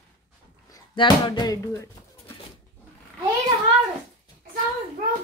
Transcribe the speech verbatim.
That's how Daddy do it. I hit it harder. It's almost broken.